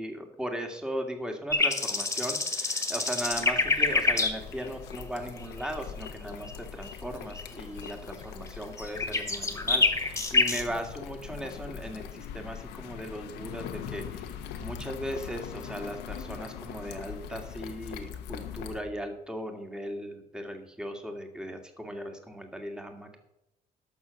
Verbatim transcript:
Y por eso digo, es una transformación, o sea, nada más simple, o sea, la energía no, no va a ningún lado, sino que nada más te transformas y la transformación puede ser en un animal. Y me baso mucho en eso, en, en el sistema así como de los budas, de que muchas veces, o sea, las personas como de alta así cultura y alto nivel de religioso, de, de así como ya ves como el Dalai Lama,